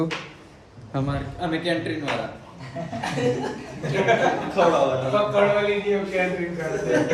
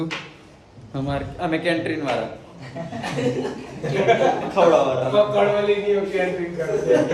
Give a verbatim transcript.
हमारे અમે કેન્ટ્રીન વાળા થોડા વાળા પકડવા લીધી કેન્ટ્રીન કરે